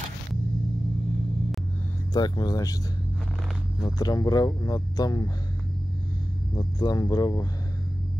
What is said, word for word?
Так, мы, значит, на Тамбров, на там, на Тамбров,